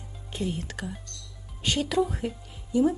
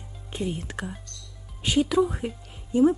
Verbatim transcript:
Квітка. Ще й трохи, і ми